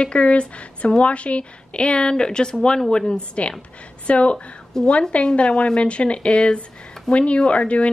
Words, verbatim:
stickers, some washi, and just one wooden stamp. So one thing that I want to mention is when you are doing